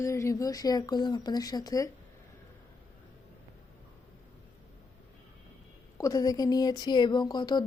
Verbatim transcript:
Review share করলাম আপনাদের সাথে। কোথা থেকে নিয়েছি এবং কত